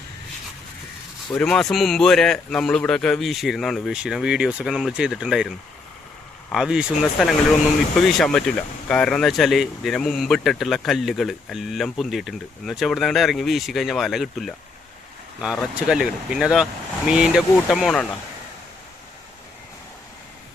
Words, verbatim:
ഒരു മാസം മുമ്പ് വരെ നമ്മളിവിടെയൊക്കെ വീശിയിരുന്നതാണ്. വീശിയിരുന്ന വീഡിയോസൊക്കെ നമ്മൾ ചെയ്തിട്ടുണ്ടായിരുന്നു. ആ വീശുന്ന സ്ഥലങ്ങളിലൊന്നും ഇപ്പോൾ വീശാൻ പറ്റില്ല. കാരണം എന്താ വെച്ചാൽ ഇതിനെ മുമ്പ് ഇട്ടിട്ടുള്ള കല്ലുകൾ എല്ലാം പൊന്തിയിട്ടുണ്ട്. എന്ന് വെച്ചാൽ ഇവിടെ നിന്ന് ഇറങ്ങി വീശി കഴിഞ്ഞാൽ വല കിട്ടില്ല, നിറച്ച് കല്ലുകൾ. പിന്നെ അതാ മീനിൻ്റെ കൂട്ടം പോണണ്ട.